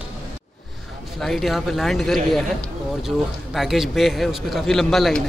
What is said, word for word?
Flight यहाँ पे land कर गया है और जो बैगेज बे है उस पर काफ़ी लंबा लाइन है।